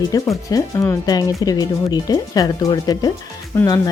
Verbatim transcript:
ഇത് കുറച്ച് തേങ്ങ ചിരവിയിലും കൂടിയിട്ട് ചേർത്ത് കൊടുത്തിട്ട് നന്നായി